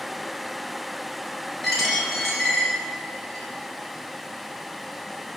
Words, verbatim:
(no speech)